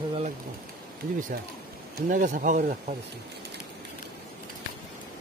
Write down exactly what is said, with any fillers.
কৰিব লাগিব বুজি পাইছা ধুনীয়াকৈ চাফা কৰি ৰাখিব দিছে